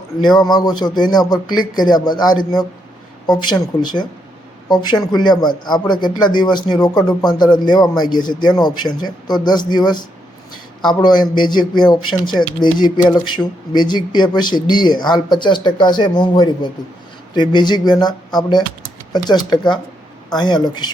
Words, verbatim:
લેવા માગો છો તો એના પર ક્લિક કર્યા બાદ આ રીતનું ઓપ્શન ખુલશે. ઓપ્શન ખુલ્યા બાદ આપણે કેટલા દિવસની રોકડ રૂપાંતર લેવા માગીએ છીએ તેનો ઓપ્શન છે. તો દસ દિવસ આપણો એમ બેઝિક પે ઓપ્શન છે, બેઝિક પે લખશું. બેઝિક પે પછી ડીએ હાલ પચાસ ટકા છે મોંઘવારી ભથ્થું, તો એ બેઝિક પેના આપણે પચાસ ટકા અહીંયા લખીશું.